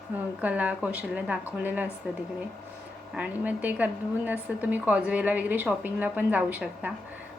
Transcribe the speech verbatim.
कला कौशल्य दाखवलेलं असतं तिकडे. आणि मग ते करून असतं तुम्ही कॉजवेला वगैरे शॉपिंगला पण जाऊ शकता.